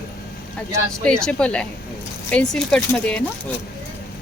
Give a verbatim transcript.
अच्छा, स्ट्रेचेबल आहे, pencil cut मध्ये आहे ना.